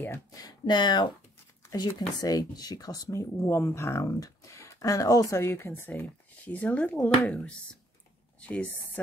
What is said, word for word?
here. Now, as you can see, she cost me one pound. And also you can see she's a little loose. She's